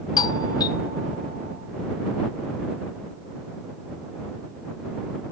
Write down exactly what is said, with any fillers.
(no speech)